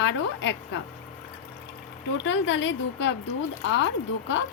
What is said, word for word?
আরও এক cup. Total তাহলে দু কাপ দুধ আর দু কাপ